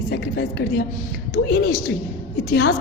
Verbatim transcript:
Sacrifice कर दिया। तो इन हिस्ट्री इतिहास